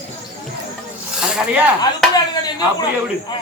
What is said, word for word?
அப்படியே விடு.